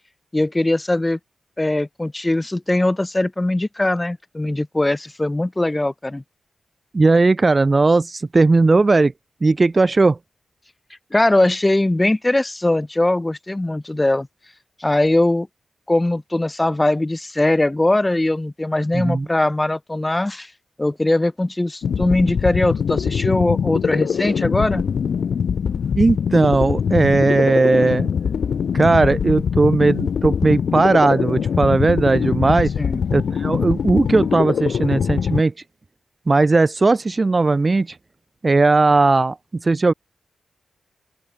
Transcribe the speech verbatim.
E eu queria saber é, contigo se tu tem outra série pra me indicar, né? Que tu me indicou essa e foi muito legal, cara. E aí, cara? Nossa, terminou, velho. E o que que tu achou? Cara, eu achei bem interessante, ó, eu gostei muito dela. Aí eu, como tô nessa vibe de série agora e eu não tenho mais nenhuma Uhum. pra maratonar, eu queria ver contigo se tu me indicaria outra. Tu assistiu outra recente agora? Então, é... Cara, eu tô meio, tô meio parado, vou te falar a verdade, mas Sim. eu tenho- eu- o que eu tava assistindo recentemente, mas é só assistindo novamente, é a... Não sei se eu